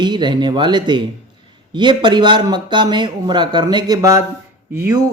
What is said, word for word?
ही रहने वाले थे। ये परिवार मक्का में उम्रा करने के बाद यू